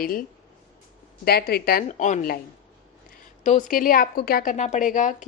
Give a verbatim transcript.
that return online। तो उसके लिए आपको क्या करना पड़ेगा कि